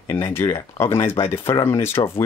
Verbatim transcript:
in Nigeria, organized by the Federal Ministry of Women